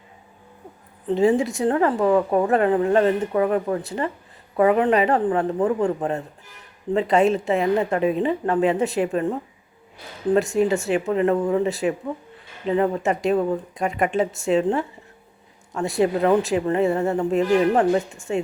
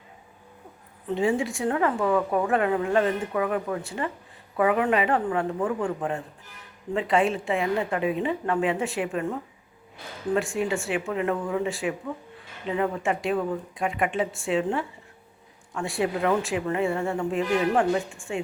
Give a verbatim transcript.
இது வெந்துடுச்சுன்னா நம்ம உருளைக்கிழங்கு நல்லா வெந்து குழகுழ போச்சுன்னா குழகுன்னு ஆகிடும். அந்த அந்த மொறு பொறுப்பு வராது. இந்த மாதிரி கையில் த எண்ணெய் தடவிக்கின்னு நம்ம எந்த ஷேப் வேணுமோ இந்த மாதிரி சிலிண்டர் ஷேப்போ இல்லைன்னா உருண்டை ஷேப்போ இல்லைன்னா தட்டி கட் கட்லெட் செய்யணும்னா அந்த ஷேப்பில் ரவுண்ட் ஷேப்னா இதெல்லாம் நம்ம எப்படி வேணுமோ அந்த மாதிரி